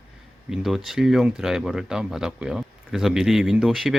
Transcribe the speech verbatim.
윈도우 칠용 드라이버를 다운받았고요. 그래서 미리 윈도우 십에